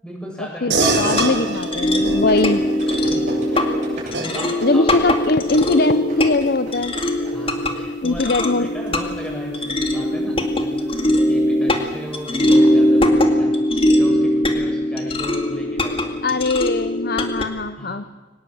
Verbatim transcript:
बिल्कुल और साथ फिर आते बाद में दिखाते हैं वही जब उसके साथ इंसिडेंट भी ऐसा होता है वो वाला इंसिडेंट आपको हो देखा है बहुत लग रहा है उसकी बात है ना कि पिता जैसे वो ज्यादा बोलता है तो उसके कुत्ते उस गाड़ी को लेके जाते हैं अरे हाँ हाँ हाँ हाँ